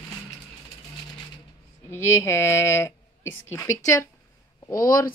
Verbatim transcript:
ये है इसकी पिक्चर और